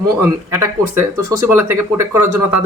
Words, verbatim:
attack করছে, তো সচিবালয় থেকে প্রোটেক্ট করার জন্য তাদের